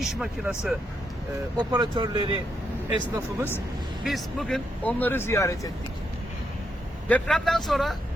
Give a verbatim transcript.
İş makinesi e, operatörleri, esnafımız, biz bugün onları ziyaret ettik. Depremden sonra